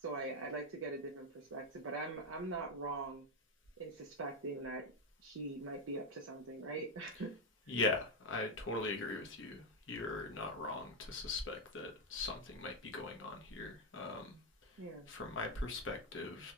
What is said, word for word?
So I, I'd like to get a different perspective, but I'm I'm not wrong in suspecting that he might be up to something, right? Yeah, I totally agree with you. You're not wrong to suspect that something might be going on here. Um, yeah. From my perspective,